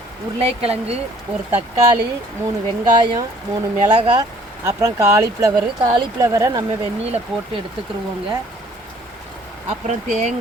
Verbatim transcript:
உருளைக்கிழங்கு, ஒரு தக்காளி, மூணு வெங்காயம், மூணு மிளகாய், அப்புறம் காலிஃப்ளவரு காலிஃப்ளவரை நம்ம வெந்நீரில் போட்டு எடுத்துக்கிடுவோங்க. அப்புறம் தேங்காய்